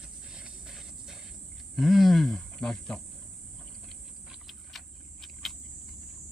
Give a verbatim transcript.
음, 맛있다.